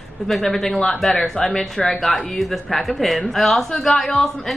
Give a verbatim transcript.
This makes everything a lot better. So I made sure I got you this pack of pins. I also got y'all some